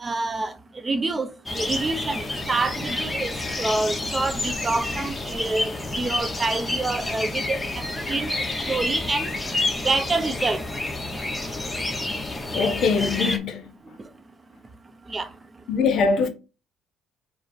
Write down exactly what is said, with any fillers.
uh, reduce reduction start with the uh, short detox and uh, prioritize your uh, with the extreme slowly and get a result. Okay, repeat. Yeah. We have to